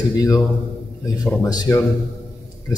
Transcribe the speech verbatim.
recibido la información